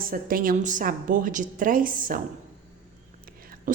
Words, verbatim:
tenha um sabor de traição. No